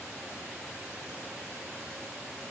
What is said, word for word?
(no speech)